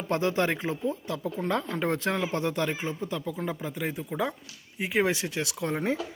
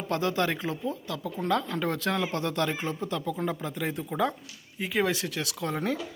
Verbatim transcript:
పదో తారీఖు లోపు తప్పకుండా అంటే వచ్చే నెల పదో తారీఖు లోపు తప్పకుండా ప్రతి రైతు కూడా ఈ కేవైసీ చేసుకోవాలని